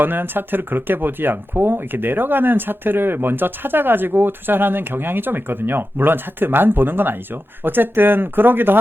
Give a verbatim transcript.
저는 차트를 그렇게 보지 않고 이렇게 내려가는 차트를 먼저 찾아가지고 투자를 하는 경향이 좀 있거든요. 물론 차트만 보는 건 아니죠. 어쨌든 그러기도 하고